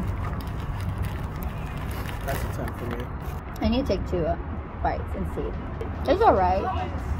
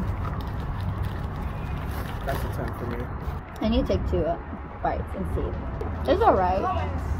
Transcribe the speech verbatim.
That's a ten for me. I need to take two bites and see. It's alright.